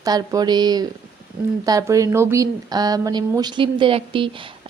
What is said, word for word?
তারপরে তারপরে নবীন মানে মুসলিমদের একটি